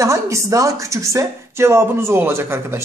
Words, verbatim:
Hangisi daha küçükse cevabınız o olacak arkadaşlar.